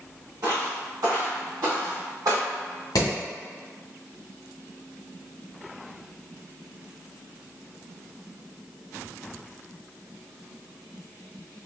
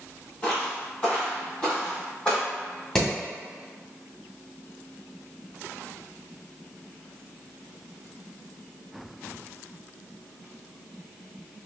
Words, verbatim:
(no speech)